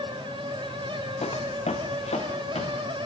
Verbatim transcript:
(no speech)